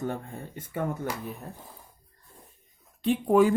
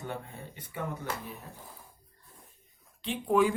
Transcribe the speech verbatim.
मतलब है, इसका मतलब ये है कि कोई भी